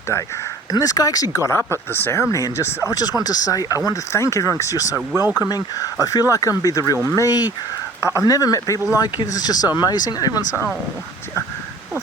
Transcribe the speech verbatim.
day. And this guy actually got up at the ceremony and just, I just want to say, I want to thank everyone because you're so welcoming. I feel like I can be the real me. I've never met people like you. This is just so amazing. And everyone's, oh,